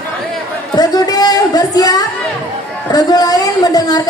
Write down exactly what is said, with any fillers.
Regu D bersiap, regu lain mendengarkan.